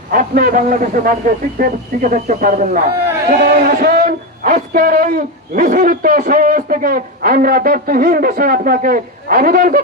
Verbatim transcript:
আপনি বাংলাদেশের মাটিতে টিকে টিকে থাকতে পারবেন না। সুতরাং আসুন আজকের এই মিছিল সমাবেশ থেকে আমরা দায়িত্বহীন বসে আপনাকে আবেদন